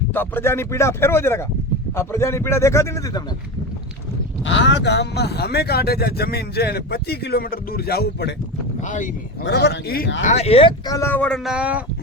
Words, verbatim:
તો આ પ્રજાની પીડા ફેરવો જ રખા. આ પ્રજાની પીડા દેખાતી નથી તમને? આ ગામમાં સામે કાંઠે જે જમીન છે એને પચીસ કિલોમીટર દૂર જવું પડે. બરાબર. આ એક કાલાવડના